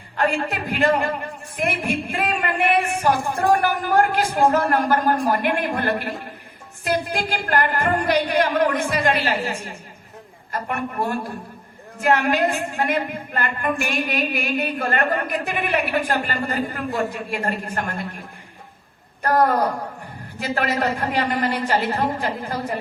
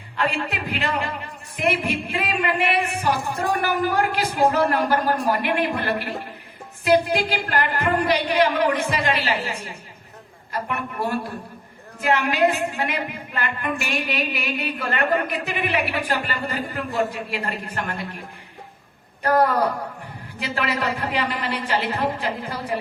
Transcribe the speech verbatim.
आ एते भिड़ से भितरे माने सत्रह नंबर के सोलह नंबर मोर मने नहीं भल कि सेति के प्लेटफॉर्म जाई के हम ओडिशा गाड़ी लागि छी अपन कहतु जे आमे माने प्लेटफॉर्म दे दे दे दे गला को केते डरी लागि छ अपला को धरि प्रूव कर जे धरि के सामान के तो जे तळे कथा भी हमें माने चली थाउ चली थाउ